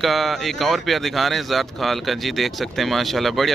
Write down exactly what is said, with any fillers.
का एक और पेयर दिखा रहे हैं ज़र्द खाल का जी, देख सकते हैं माशाल्लाह बढ़िया